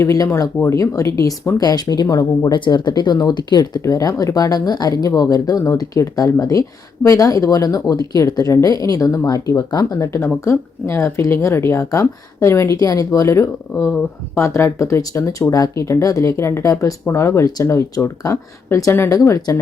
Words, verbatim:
എരിവില്ല മുളക് പൊടിയും ഒരു ടീസ്പൂൺ കാശ്മീരി മുളകും കൂടെ ചേർത്തിട്ട് ഇതൊന്ന് ഒതുക്കി എടുത്തിട്ട് വരാം. ഒരുപാടങ്ങ് അരിഞ്ഞു പോകരുത്, ഒന്ന് ഒതുക്കി എടുത്താൽ മതി. അപ്പോൾ ഇതാ ഇതുപോലെ ഒന്ന് ഒതുക്കി എടുത്തിട്ടുണ്ട്. ഇനി ഇതൊന്ന് മാറ്റി വെക്കാം. എന്നിട്ട് നമുക്ക് ഫില്ലിങ് റെഡിയാക്കാം. അതിന് വേണ്ടിയിട്ട് ഞാൻ ഇതുപോലൊരു പാത്രം അടുപ്പത്ത് വെച്ചിട്ടൊന്ന് ചൂടാക്കിയിട്ടുണ്ട്. അതിലേക്ക് രണ്ട് ടേബിൾ സ്പൂണോളം വെളിച്ചെണ്ണ ഒഴിച്ചു കൊടുക്കാം. വെളിച്ചെണ്ണ ഉണ്ടെങ്കിൽ വെളിച്ചെണ്ണ